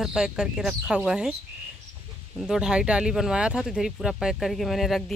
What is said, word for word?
Pack करके रखा हुआ है। दो ढाई टाली बनवाया था तो इधर ही पूरा पैक करके मैंने रख दिया।